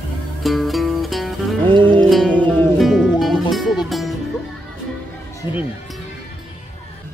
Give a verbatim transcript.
오, 봤어? 너 봤어? 지림.